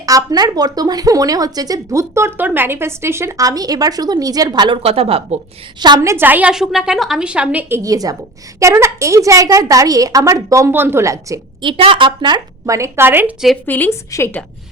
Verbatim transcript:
আপনার বর্তমানে মনে হচ্ছে যে ধুত্তর তোর ম্যানিফেস্টেশন, আমি এবার শুধু নিজের ভালোর কথা ভাববো, সামনে যাই আসুক না কেন আমি সামনে এগিয়ে যাব, কেননা এই জায়গায় দাঁড়িয়ে আমার দম বন্ধ লাগছে। এটা আপনার মানে কারেন্ট যে ফিলিংস সেটা।